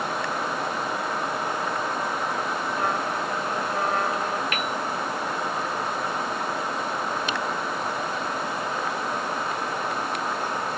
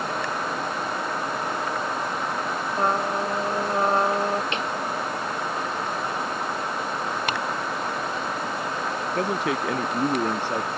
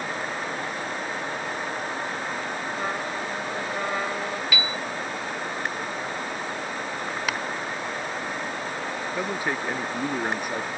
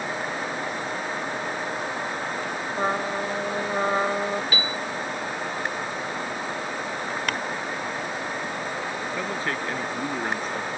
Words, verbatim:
Doesn't take any glue or inside.